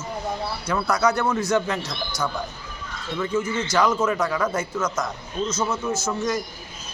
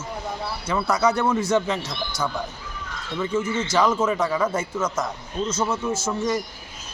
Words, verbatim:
যেমন টাকা যেমন রিজার্ভ ব্যাঙ্ক ছাপায়, এবার কেউ যদি জাল করে টাকাটা দায়িত্বটা তার। পৌরসভা তো এর সঙ্গে